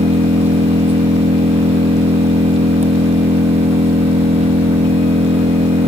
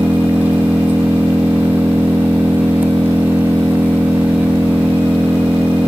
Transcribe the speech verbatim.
(no speech)